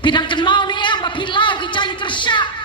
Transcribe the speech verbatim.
Pinang kenal ni em, tapi lau ke jai kerja.